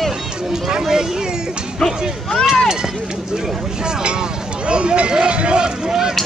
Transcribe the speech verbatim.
I'm right here.